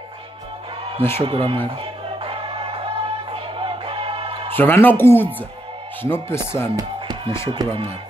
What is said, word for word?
neshoko raMwari zvavanokuudza zvinopesana neshoko raMwari.